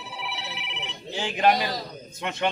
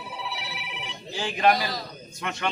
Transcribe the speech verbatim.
এই গ্রামের